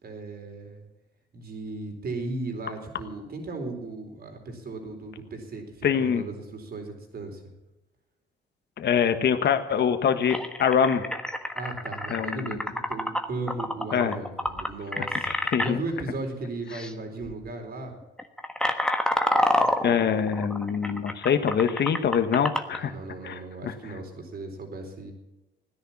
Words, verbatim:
é, de T I lá, tipo, quem que é o, o- a pessoa do, do, do P C que fica mandando Tem, as instruções à distância? é, tem o, ca- o tal de ARAM. Ah, tá, É é ele um, mesmo. Puta, eu amo o Aram, é, velho. Nossa. Já viu o sim. episódio que ele vai invadir um lugar lá? É, não sei, talvez sim, talvez não. Não, não, não, não, acho que não. Se você soubesse